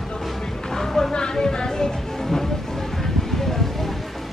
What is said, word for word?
คนมาเนี่ยนะนี่